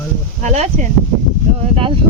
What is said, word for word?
ভালো আছেন? তো দাদু